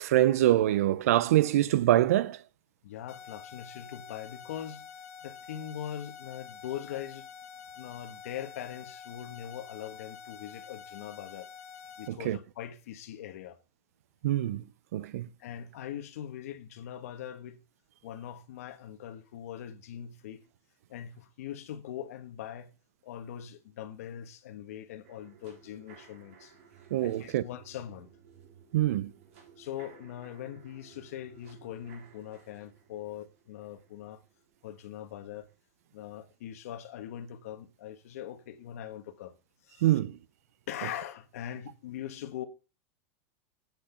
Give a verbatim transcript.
Friends or your classmates used to buy that? Yeah, classmates used to buy because the thing was uh, those guys, uh, their parents would never allow them to visit a Juna Bazaar, which was a Okay. quite fishy area. Hmm. Okay. And I used to visit Juna Bazaar with one of my uncle who was a gym freak, and he used to go and buy all those dumbbells and weight and all those gym instruments at Oh, least okay. once a month. Hmm. So now when he used to say he's going in Pune camp for uh, Pune for Juna Bazaar, uh, he used to ask, "Are you going to come?" I used to say, "Okay, even I want to come." Hmm. Okay. And we used to go